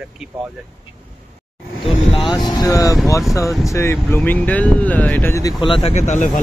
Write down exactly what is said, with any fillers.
কি পাওয়া যায়। তো লাস্ট ভরসা হচ্ছে ব্লুমিংডেল, এটা যদি খোলা থাকে তাহলে ভালো।